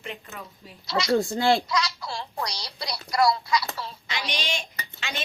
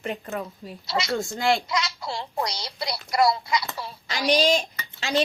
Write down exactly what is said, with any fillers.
เปรกกรงนี่มาดูสเนกแพ็คถุงปุ๋ยเปรกกรงแพ็คถุงปุ๋ยอันนี้อันนี้